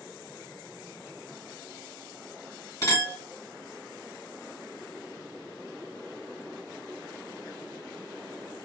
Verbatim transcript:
(no speech)